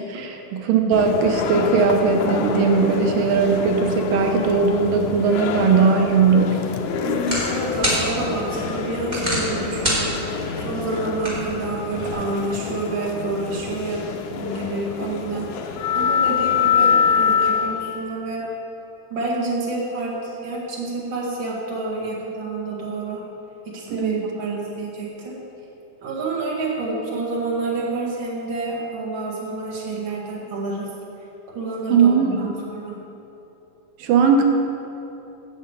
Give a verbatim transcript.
Kundak, işte kıyafet, ne diyeyim, böyle şeyler alıp götürsek belki doğduğunda kullanırlar, daha iyi olur. Belki cinsiyet partisi, ya cinsiyet partisi yaptı o yakın zamanda, doğru. İkisini benim yaparız diyecektim. O zaman öyle yapalım. Son zamanlarda yaparız, hem de bazı şeylerden alırız. Kullanır da ondan sonra. Şu an